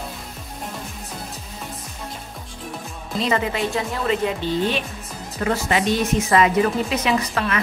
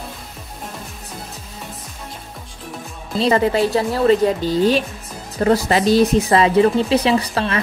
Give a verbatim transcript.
Ini sate taichannya udah jadi. Terus tadi sisa jeruk nipis yang setengah